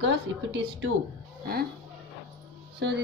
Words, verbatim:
because if it is two, huh? So this